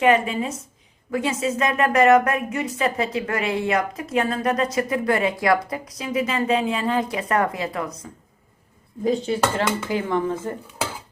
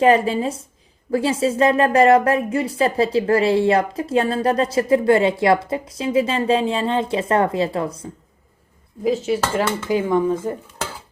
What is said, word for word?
geldiniz. Bugün sizlerle beraber gül sepeti böreği yaptık. Yanında da çıtır börek yaptık. Şimdiden deneyen herkese afiyet olsun. beş yüz gram kıymamızı